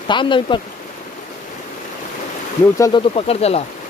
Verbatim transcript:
थांब ना, मी पक मी उचलतो, तू पकड त्याला.